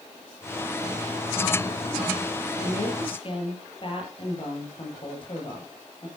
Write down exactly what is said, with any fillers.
Remove the skin, fat, and bone from cold turtle.